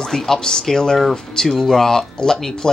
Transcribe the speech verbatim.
the upscaler to uh, let me play